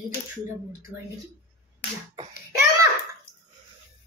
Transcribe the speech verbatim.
এটা ছুঁড়া পড়তে পারি নাকি? না